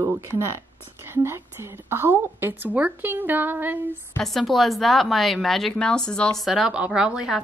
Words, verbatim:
Connect. Connected. Oh, it's working, guys. As simple as that. My Magic Mouse is all set up. I'll probably have